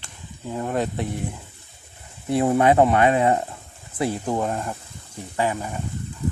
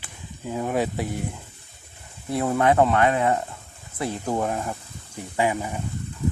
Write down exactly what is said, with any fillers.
นี่ก็เลยตีตีไม้ต่อไม้เลยฮะสี่ตัวนะครับสี่แต้มนะครับ